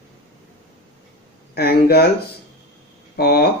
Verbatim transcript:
angles of